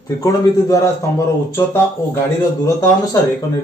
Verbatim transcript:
त्रिकोणमिति द्वारा स्तंभर उच्चता और गाड़ी दूरता अनुसार एक